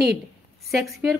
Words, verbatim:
need Shakespeare